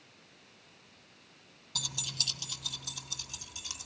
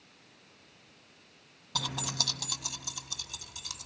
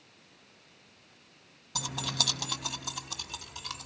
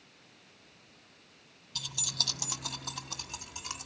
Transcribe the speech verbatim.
(no speech)